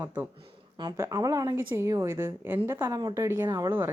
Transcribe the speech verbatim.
മൊത്തം. അപ്പം അവളാണെങ്കിൽ ചെയ്യുമോ ഇത്? എൻ്റെ തല മുട്ടയടിക്കാൻ അവൾ പറയും.